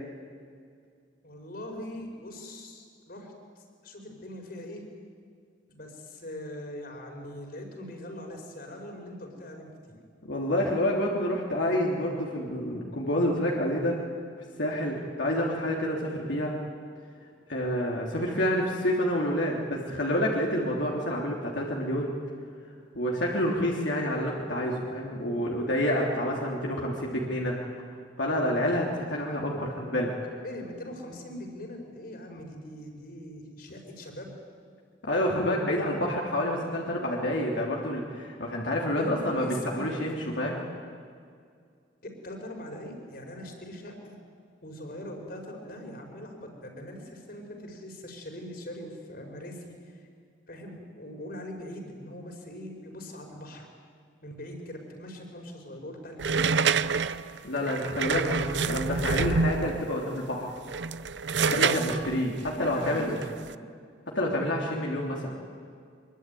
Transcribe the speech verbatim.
والله بص، رحت اشوف الدنيا فيها ايه، بس آه، يعني لقيتهم بيغلوا على السعر اغلى من اللي انت قلتها عليه بكتير. والله خلي بالك برضه، رحت عايز برضه في الكومباوند اللي قلت لك عليه ده في الساحل، كنت عايز اخد حاجه كده اسافر بيها. آه، اسافر فيها يعني في الصيف انا والولاد. بس خلي بالك لقيت الموضوع مثلا عامل بتاع ثلاثة مليون، وشكله رخيص يعني على اللي انا كنت عايزه، فاهم؟ وضيقه بتاع مثلا مئتين وخمسين بجنينه. فلا لا، العيال هتحتاج حاجه اكبر، خد بالك. ايه مئتين وخمسين بجنيه؟ انت ايه يا عم؟ دي دي دي شقه شباب. ايوه خد بالك، بعيد عن البحر حوالي مثلا ثلاث اربع دقايق ده برضه ال... انت عارف الولاد اصلا ما بس بيستحملوش يمشوا، فاهم؟ تلات اربع دقايق يعني انا اشتري شقه وصغيره وبتاع؟ طب لا يا عم العبط ده، ده انا لسه السنه اللي فاتت لسه الشاليه شاريه في مراسي، فاهم؟ وبقول عليه بعيد ان هو بس ايه، بيبص على البحر من بعيد كده، بتتمشى تمشي صغيره، قلت لا لا لا، خلي بالك لما تختار حاجه تبقى قدام البحر، ده اللي احنا بنشتريه. حتى لو هتعمل حتى لو تعملها عشرين مليون مثلا.